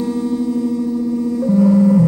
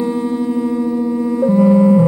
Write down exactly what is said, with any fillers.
(no speech)